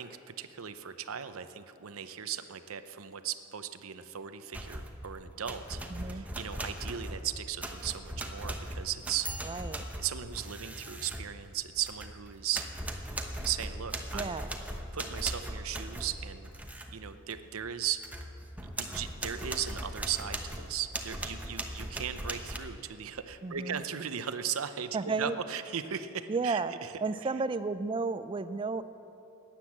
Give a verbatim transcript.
think particularly for a child, I think when they hear something like that from what's supposed to be an authority figure or an adult, mm-hmm. you know, ideally that sticks with them so much more because it's right. it's someone who's living through experience. It's someone who is saying, look, yeah. I'm putting myself in your shoes, and, you know, there there is there is an other side to this. There, you, you, you can't break through to the mm-hmm. break on through to the other side, right. you know? yeah, and somebody with no with no